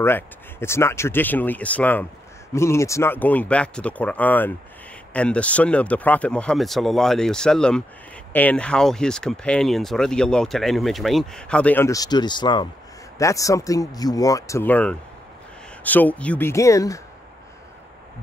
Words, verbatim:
correct. It's not traditionally Islam, meaning it's not going back to the Quran and the Sunnah of the Prophet Muhammad sallallahu alaihi wasallam and how his companions, radiyallahu ta'ala anhum ajma'in, how they understood Islam. That's something you want to learn. So you begin